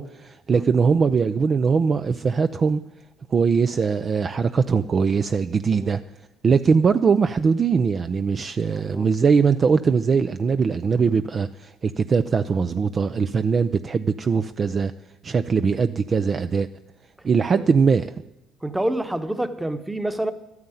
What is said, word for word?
لكن هم بيعجبوني ان هم افهاتهم كويسه، حركاتهم كويسه جديده، لكن برضه محدودين يعني مش مش زي ما انت قلت، مش زي الاجنبي. الاجنبي بيبقى الكتابه بتاعته مظبوطه، الفنان بتحب تشوف كذا شكل بيأدي كذا اداء الى حد ما. كنت اقول لحضرتك كان في مثلا